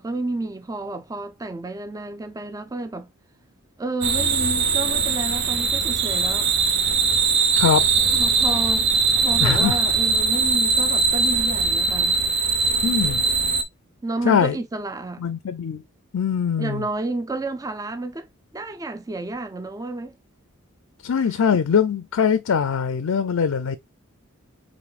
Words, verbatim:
ก็ไม่มีมีพอแบบพอแต่งไปนานๆกันไปแล้วก็เลยแบบเออไม่มีก็ไม่เป็นไรแล้วตอนนี้ก็เฉยๆแล้วครับพอพอพอแบบว่าเออไม่มีก็แบบก็ดีอย่างนะคะอืมน้องมันใช่ก็อิสระอะมันก็ดีอืมอย่างน้อยก็เรื่องภาระมันก็ได้อย่างเสียอย่างอะน้องว่าไหมใช่ใช่เรื่องค่าใช้จ่ายเรื่องอะไรหลาย